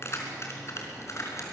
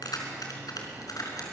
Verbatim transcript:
(no speech)